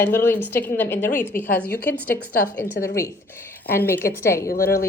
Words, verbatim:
and literally sticking them in the wreath, because you can stick stuff into the wreath and make it stay. You literally